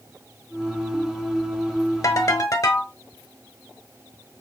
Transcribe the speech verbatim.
(no speech)